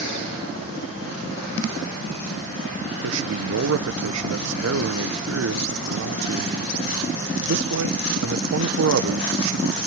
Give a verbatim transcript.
There should be no repetition of this harrowing experience for all to this point and the twenty-four others should